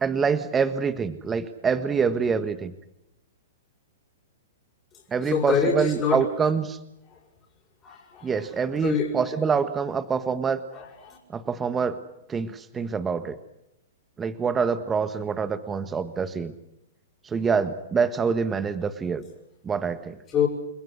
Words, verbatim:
analyze everything, like every every everything, every So courage is possible not. outcomes. Yes, So every you, possible outcome a performer a performer thinks thinks about it. Like what are the pros and what are the cons of the same. So yeah, that's how they manage the fear. What I think. so